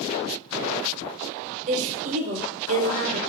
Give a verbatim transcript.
This evil is not